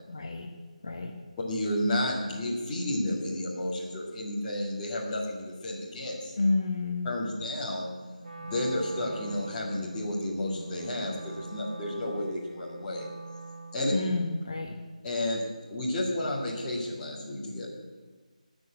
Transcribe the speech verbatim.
When you're not gi- feeding them any emotions or anything, they have nothing to defend against. Mm. Turns down, then they're stuck, you know, having to deal with the emotions they have because there's no, there's no way they can run away. And it, Mm. Right. and we just went on vacation last week together.